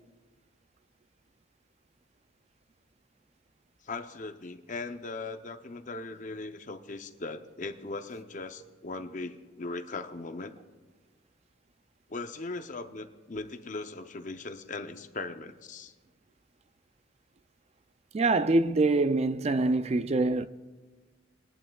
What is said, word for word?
Absolutely. And the documentary really showcased that it wasn't just one big eureka moment, but a series of met- meticulous observations and experiments. Yeah, did they mention any future